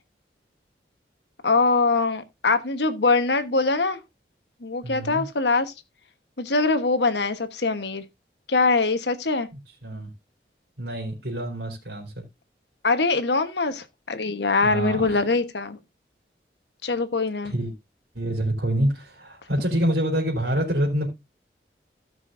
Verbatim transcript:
अ, आपने जो बर्नर्ड बोला ना, वो क्या था हम्म। उसका लास्ट? मुझे लग रहा है वो बना है सबसे अमीर। क्या है ये, सच है? अच्छा, नहीं, इलॉन मस्क है आंसर। अरे इलोन मस्क, अरे यार मेरे को हाँ। लगा ही था। चलो कोई ना। ठीक है, चलो कोई नहीं। अच्छा ठीक है, मुझे बता कि भारत रत्न